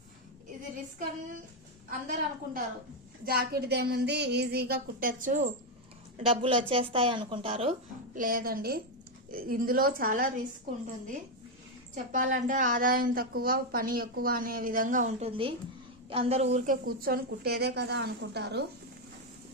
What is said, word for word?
ఇది రిస్క్ అని అందరు అనుకుంటారు, జాకెట్ ఏముంది ఈజీగా కుట్టచ్చు డబ్బులు వచ్చేస్తాయి అనుకుంటారు. లేదండి, ఇందులో చాలా రిస్క్ ఉంటుంది. చెప్పాలంటే ఆదాయం తక్కువ పని ఎక్కువ అనే విధంగా ఉంటుంది. అందరు ఊరికే కూర్చొని కుట్టేదే కదా అనుకుంటారు.